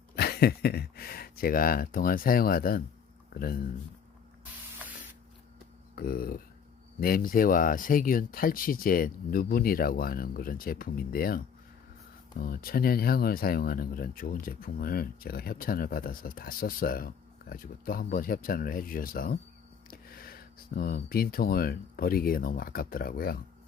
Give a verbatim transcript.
제가 동안 사용하던 그런 그 냄새와 세균 탈취제 누분이라고 하는 그런 제품인데요. 어, 천연향을 사용하는 그런 좋은 제품을 제가 협찬을 받아서 다 썼어요. 가지고 또 한번 협찬을 해주셔서 어, 빈통을 버리기가 너무 아깝더라고요.